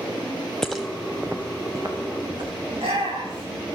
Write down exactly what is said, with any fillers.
(no speech)